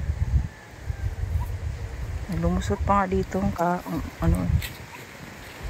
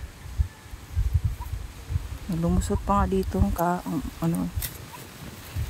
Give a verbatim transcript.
Lumusot pa nga dito ka, um, ano